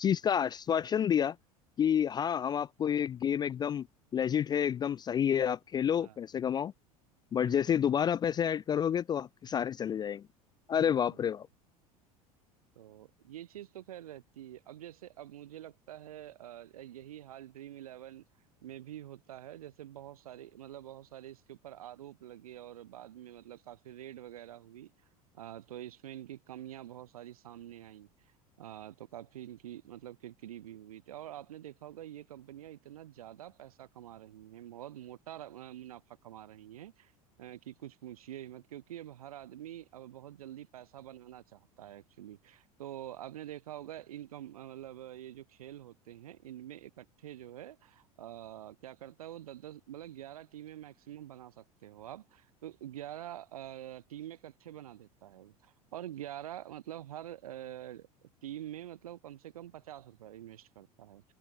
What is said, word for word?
चीज का आश्वासन दिया कि हाँ हम आपको ये गेम एकदम लेजिट है, एकदम सही है, आप खेलो हाँ। पैसे कमाओ, बट जैसे ही दोबारा पैसे ऐड करोगे तो आपके सारे चले जाएंगे। अरे बाप रे बाप। तो ये चीज़ तो खैर रहती है। अब जैसे अब मुझे लगता है अ, यही हाल ड्रीम इलेवन में भी होता है। जैसे बहुत सारे मतलब बहुत सारे इसके ऊपर आरोप लगे और बाद में मतलब काफ़ी रेड वगैरह हुई। अ, तो इसमें इनकी कमियां बहुत सारी सामने आई। अ, तो काफ़ी इनकी मतलब किरकिरी भी हुई थी। और आपने देखा होगा ये कंपनियां इतना ज़्यादा पैसा कमा रही हैं, बहुत मोटा र- अ, मुनाफा कमा रही हैं अ, कि कुछ पूछिए ही मत। क्योंकि अब हर आदमी अब बहुत जल्दी पैसा बनाना चाहता है एक्चुअली। तो आपने देखा होगा इनकम मतलब ये जो खेल होते हैं इनमें इकट्ठे जो है आ, क्या करता है वो दस दस मतलब ग्यारह टीमें मैक्सिमम बना सकते हो आप। तो ग्यारह टीमें इकट्ठे बना देता है वो। और ग्यारह मतलब हर टीम में मतलब कम से कम पचास रुपए इन्वेस्ट करता है।